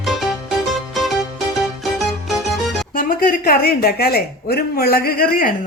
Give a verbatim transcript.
നമുക്കൊരു കറി ഉണ്ടാക്കാം അല്ലെ? ഒരു മുളക് കറിയാണ്